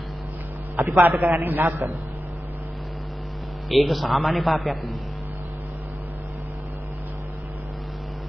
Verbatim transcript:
අතිපාත කරන්නේ විනාශ කරනවා. ඒක සාමාන්‍ය පාපයක් නෙවෙයි.